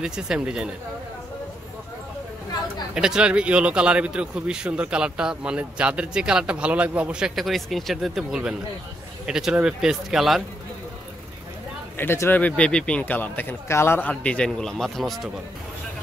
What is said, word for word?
দিচ্ছি সেম ডিজাইনের। এটা চলে আসবে ইয়েলো কালারের ভিতরে, খুবই সুন্দর কালারটা, মানে যাদের যে কালারটা ভালো লাগবে অবশ্যই একটা করে স্ক্রিনশট দিতে ভুলবেন না। এটা চলে আসবে পেস্ট কালার, এটা চলে আসবে বেবি পিঙ্ক কালার। দেখেন কালার আর ডিজাইনগুলো মাথা নষ্ট করে।